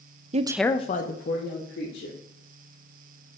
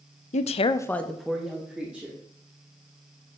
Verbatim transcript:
You terrified the poor young creature.